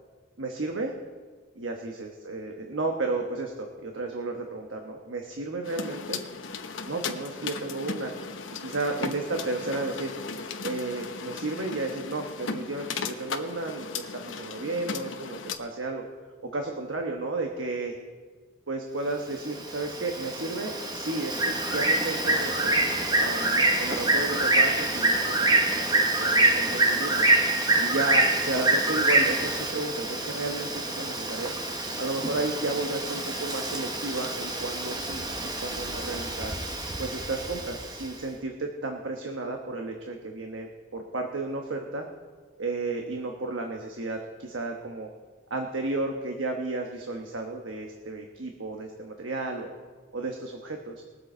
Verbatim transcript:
¿Me sirve? Y así dices, eh, no, pero pues esto, y otra vez volver a preguntar, ¿no? ¿Me sirve realmente? No, pues no, yo tengo una. Quizá en esta tercera decir, eh, ¿me sirve? Y ya decir, no, definitivamente yo tengo una, no está haciendo bien, no es como que pase algo. O caso contrario, ¿no? De que pues puedas decir, ¿sabes qué? ¿Me sirve? Sí, es que ya se hace igual de estas preguntas, a lo mejor ahí ya volvés un poco más selectiva en cuanto a realizar pues estas compras, sin sentirte tan presionada por el hecho de que viene por parte de una oferta eh, y no por la necesidad quizá como anterior que ya habías visualizado de este equipo, de este material o, o de estos objetos.